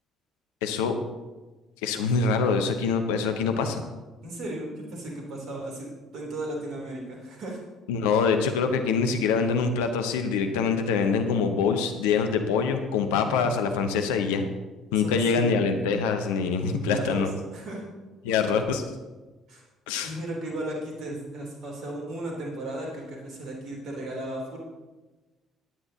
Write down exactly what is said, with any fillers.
Eso, eso es muy raro, eso aquí no, eso aquí no pasa. ¿En serio? Yo pensé que pasaba así en toda Latinoamérica. No, de hecho creo que aquí ni siquiera venden un plato así, directamente te venden como bowls llenos de pollo, con papas a la francesa y ya. Nunca ¿En llegan ni a serio? lentejas, ni, ni Y plátano, arroz. ni arroz. Y mira que igual aquí te, es- o sea, hubo una temporada que el K F C de aquí te regalaba full.